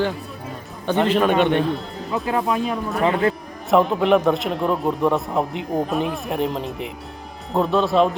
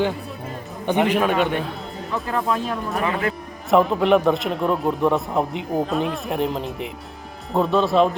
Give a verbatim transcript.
ਅਸੀਂ ਵੀ ਇਸ਼ਨਾਨ ਕਰਦੇ ਹਾਂ। ਕਰਾ ਪਾਈਆਂ ਸਭ ਤੋਂ ਪਹਿਲਾਂ ਦਰਸ਼ਨ ਕਰੋ ਗੁਰਦੁਆਰਾ ਸਾਹਿਬ ਦੀ ਓਪਨਿੰਗ ਸੈਰੇਮਨੀ ਦੇ। ਗੁਰਦੁਆਰਾ ਸਾਹਿਬ